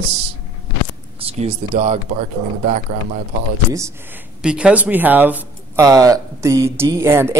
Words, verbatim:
excuse the dog barking in the background, my apologies, because we have uh, the D and A